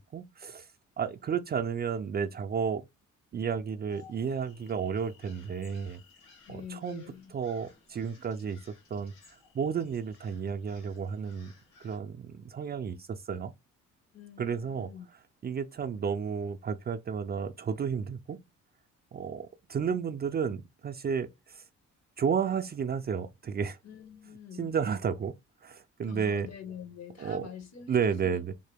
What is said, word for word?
고 아 그렇지 않으면 내 작업 이야기를 이해하기가 어려울 텐데 어 음. 처음부터 지금까지 있었던 모든 일을 다 이야기하려고 하는 그런 성향이 있었어요. 그래서 음. 이게 참 너무 발표할 때마다 저도 힘들고 어 듣는 분들은 사실 좋아하시긴 하세요. 되게 음. 친절하다고. 아 근데 네네네. 다 어 말씀해 주시는 네네네.